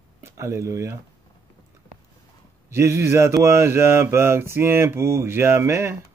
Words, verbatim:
Alléluia. Jésus à toi j'appartiens pour jamais.